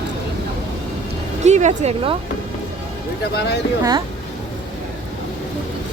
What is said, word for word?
কি বেচে এগুলো? হ্যাঁ